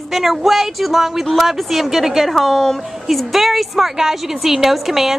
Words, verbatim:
He's been here way too long. We'd love to see him get a good home. He's very smart, guys. You can see he knows commands.